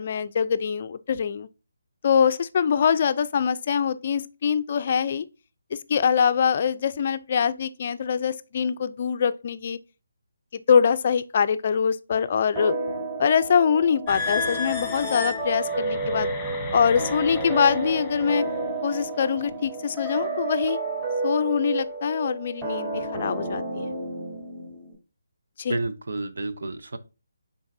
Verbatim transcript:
मैं जग रही हूँ, उठ रही हूँ। तो सच में बहुत ज़्यादा समस्याएँ होती हैं, स्क्रीन तो है ही, इसके अलावा अ, जैसे मैंने प्रयास भी किए हैं थोड़ा-सा स्क्रीन को दूर रखने की, कि थोड़ा-सा ही कार्य करूँ उस पर और पर ऐसा हो नहीं पाता है सच में बहुत ज़्यादा प्रयास करने के बाद। और सोने के बाद भी अगर मैं कोशिश करूँ कि ठीक से सो जाऊँ, तो वही शोर होने लगता है और मेरी नींद भी खराब हो जाती है। जी। बिल्कुल, बिल्कुल। सु